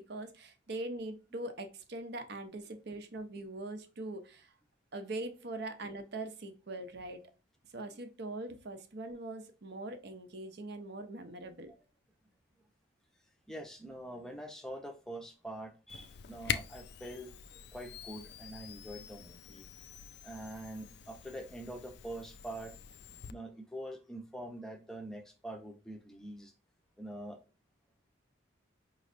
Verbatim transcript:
because they need to extend the anticipation of viewers to uh, wait for a, another sequel, right? So as you told, first one was more engaging and more memorable. Yes, no, when I saw the first part, no, I felt quite good and I enjoyed the movie. And after the end of the first part, no, it was informed that the next part would be released, you know,